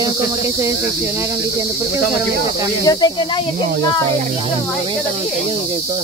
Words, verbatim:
Como que se decepcionaron diciendo, ¿por qué usaron esa camioneta? Yo sé que nadie tiene nada de eso, yo lo dije.